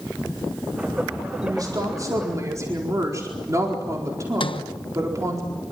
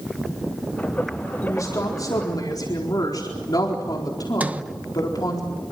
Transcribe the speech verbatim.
He was stopped suddenly as he emerged, not upon the tongue, but upon